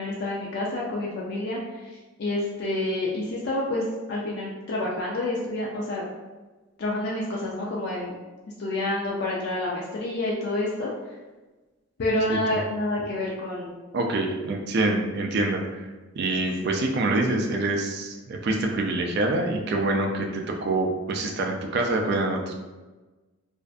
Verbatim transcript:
estaba en mi casa con mi familia y este, y sí estaba pues al final trabajando y estudiando, o sea, trabajando en mis cosas, ¿no? Como en estudiando para entrar a la maestría y todo esto, pero Sí, nada, claro. nada que ver con, Okey, en sí, en entiendo. Y, pues sí, sí, como lo dices, eres eh, fuiste privilegiada y qué bueno que te tocó, pues, estar en tu casa cuidando a tus